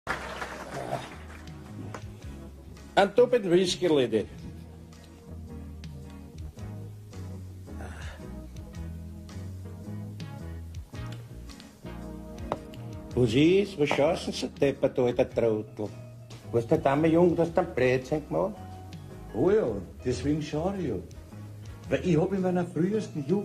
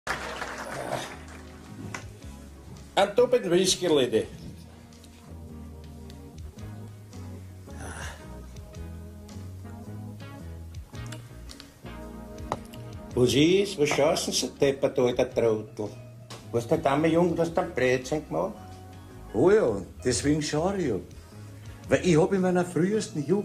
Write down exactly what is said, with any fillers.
An dúpin rísci léide. Búzís, bú seosan sa tepa tóid a trautal. Was da dame jung, das dann Brezenk mal? Oh ja, deswegen schau ich ja. Weil ich hab in meiner frühesten Jugend